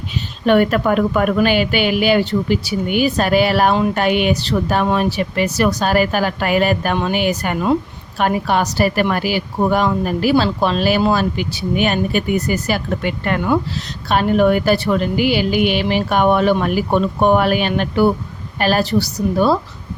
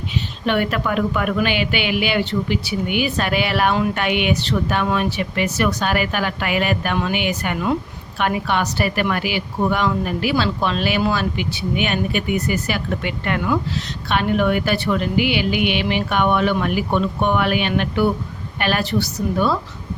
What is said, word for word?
లోహిత పరుగు పరుగున అయితే వెళ్ళి అవి చూపించింది. సరే ఎలా ఉంటాయి వేసి చూద్దాము అని చెప్పేసి ఒకసారి అయితే అలా ట్రైల్ వేద్దామని వేసాను. కానీ కాస్ట్ అయితే మరీ ఎక్కువగా ఉందండి, మనం కొనలేము అనిపించింది, అందుకే తీసేసి అక్కడ పెట్టాను. కానీ లోహిత చూడండి వెళ్ళి ఏమేం కావాలో మళ్ళీ కొనుక్కోవాలి అన్నట్టు ఎలా చూస్తుందో.